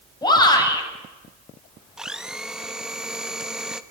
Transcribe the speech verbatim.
Why?